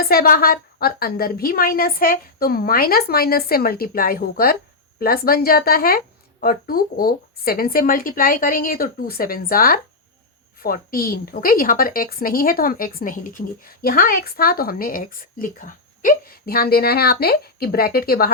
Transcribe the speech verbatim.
है बाहर और अंदर भी माइनस है, तो माइनस माइनस से मल्टीप्लाई होकर प्लस बन जाता है और टू को सेवन से मल्टीप्लाई करेंगे तो to seven jar fourteen. Okay, यहाँ पर x नहीं है तो हम x नहीं लिखेंगे, यहाँ x था तो हमने x लिखा। ओके, ध्यान देना है आपने कि ब्रैकेट के बाहर